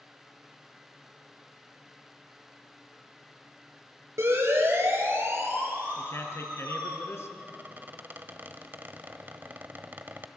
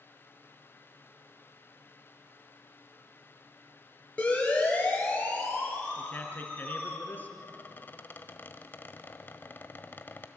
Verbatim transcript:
We can't take any of it with us?